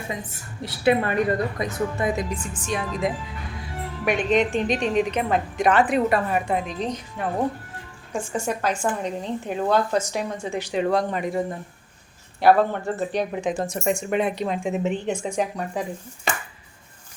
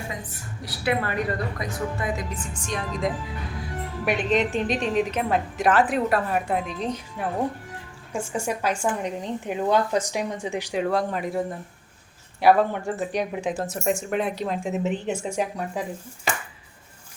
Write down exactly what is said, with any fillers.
Friends, ಇಷ್ಟೇ ಮಾಡಿರೋದು. ಕೈ ಸುಡ್ತಾ ಇದೆ, ಬಿಸಿ ಬಿಸಿ ಆಗಿದೆ. ಬೆಳಿಗ್ಗೆ ತಿಂಡಿ ತಿಂದಿದ್ದಕ್ಕೆ ಮಧ್ಯ ರಾತ್ರಿ ಊಟ ಮಾಡ್ತಾ ಇದ್ದೀವಿ ನಾವು. ಕಸಕಸೆ ಪಾಯಸ ಮಾಡಿದ್ದೀನಿ. ತೆಳುವಾಗಿ ಫಸ್ಟ್ ಟೈಮ್ ಅನ್ಸುತ್ತೆ ಇಷ್ಟು ತೆಳುವಾಗಿ ಮಾಡಿರೋದು ನಾನು. ಯಾವಾಗ ಮಾಡಿದ್ರು ಗಟ್ಟಿಯಾಗಿ ಬಿಡ್ತಾಯಿತ್ತು. ಒಂದು ಸ್ವಲ್ಪ ಹೆಸರುಬೇಳೆ ಹಾಕಿ ಮಾಡ್ತಾಯಿದ್ದೆ, ಬರೀ ಗಸಗಸೆ ಹಾಕಿ ಮಾಡ್ತಾ ಇದ್ದೀನಿ.